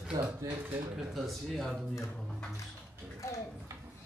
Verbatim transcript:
Defter, kırtasiye yardımı yapalım diyorsun. Evet.